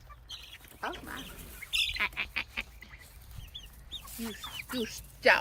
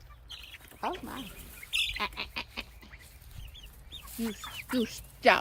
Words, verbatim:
Już, już, ciao.